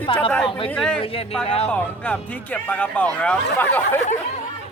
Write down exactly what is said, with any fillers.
ปลากระป๋องไปกินมื้อเย็นนี้แล้วปลากระป๋องกับที่เก็บปลากระป๋องแล้วปลากระป๋อง